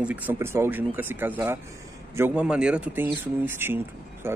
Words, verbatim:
convicção pessoal de nunca se casar, de alguma maneira tu tem isso no instinto, sabe?